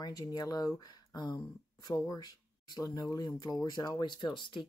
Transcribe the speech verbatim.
orange and yellow um, floors, linoleum floors. It always felt sticky.